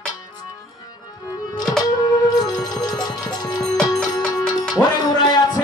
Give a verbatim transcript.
ওরে উড়াই আছে